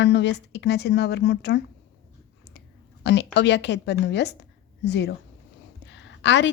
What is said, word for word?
ત્રણનું વ્યસ્ત એકના છેદમાં વર્ગમૂળ ત્રણ અને અવ્યાખ્યાયિત પદનું વ્યસ્ત ઝીરો. આ રીતે